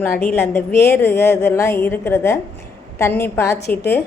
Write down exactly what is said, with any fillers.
அடியில் அந்த வேறு இதெல்லாம் இருக்கிறத தண்ணி பாய்ச்சிட்டு